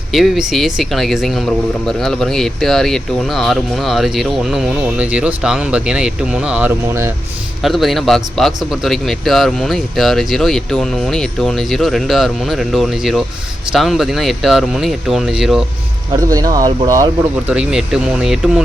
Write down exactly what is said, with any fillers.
ABBC ஏசிக்கான guessing number கொடுக்குறேன் பாருங்கள். அதில் பாருங்கள் எட்டு ஆறு எட்டு ஒன்று ஆறு மூணு ஆறு ஜீரோ ஒன்று மூணு ஒன்று ஜீரோ ஸ்ட்ராங்னு பார்த்தீங்கன்னா எட்டு மூணு ஆறு மூணு. அடுத்து பார்த்தீங்கன்னா பாக்ஸ் பாக்ஸை பொறுத்த வரைக்கும் எட்டு ஆறு மூணு எட்டு ஆறு ஜீரோ எட்டு ஒன்று மூணு எட்டு ஒன்று ஜீரோ ரெண்டு ஆறு மூணு ரெண்டு ஒன்று ஜீரோ ஸ்ட்ராங்னு பார்த்தீங்கன்னா எட்டு ஆறு மூணு எட்டு ஒன்று ஜீரோ. அடுத்து பார்த்தீங்கன்னா ஆல்போர்டு ஆல்போர்டை பொறுத்த வரைக்கும் எட்டு மூணு எட்டு மூணு